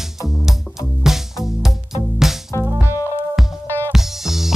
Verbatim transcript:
(no speech)